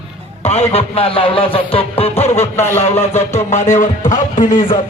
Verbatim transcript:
पाय घुटणा लावला जातो, कोपर घुटणा लावला जातो, मानेवर थाप दिली जाते.